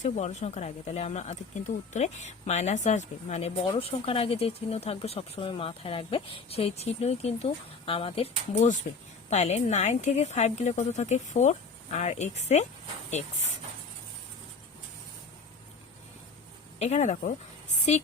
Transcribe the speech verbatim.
বড় সংখ্যার আগে, তাহলে আমরা কিন্তু উত্তরে মাইনাস আসবে। মানে বড় সংখ্যার আগে যে চিহ্ন থাকবে সবসময় মাথায় রাখবে, সেই চিহ্নই কিন্তু আমাদের বসবে। তাহলে নাইন থেকে ফাইভ গেলে কত থাকে? ফোর, আর এক্স এ এক্স। এখানে দেখো সিক্স